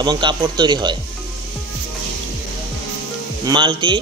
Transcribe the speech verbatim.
এবং কাপড় তৈরি হয়। মালটি